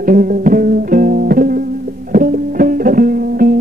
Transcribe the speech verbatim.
(no speech)